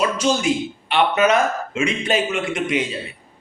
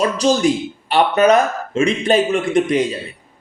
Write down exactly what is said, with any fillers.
চটজলদি আপনারা রিপ্লাইগুলো কিন্তু পেয়ে যাবেন।